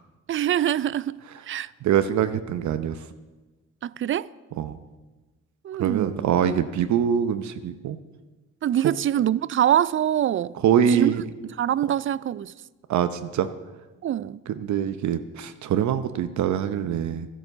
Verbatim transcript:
내가 생각했던 게 아니었어. 아, 그래? 어. 그러면 음. 아 이게 미국 음식이고 나 네가 한 지금 너무 다 와서 질문 거의 잘한다 어, 생각하고 있었어. 아 진짜? 어. 근데 이게 저렴한 것도 있다고 하길래